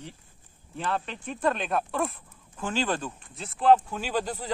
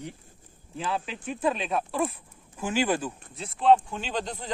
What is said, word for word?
यहाँ पे चित्रलेखा उर्फ खूनी वधू, जिसको आप खूनी वधू